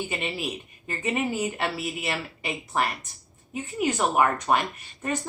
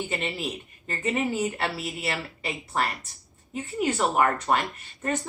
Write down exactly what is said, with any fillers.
You're going to need. You're going to need a medium eggplant. You can use a large one. There's